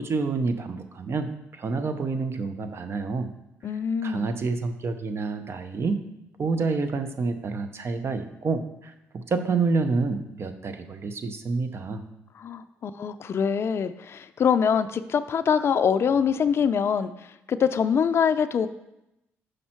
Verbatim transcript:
꾸준히 반복하면 변화가 보이는 경우가 많아요. 음, 강아지의 성격이나 나이, 보호자의 일관성에 따라 차이가 있고 복잡한 훈련은 몇 달이 걸릴 수 있습니다. 아, 그래. 그러면 직접 하다가 어려움이 생기면 그때 전문가에게 도움을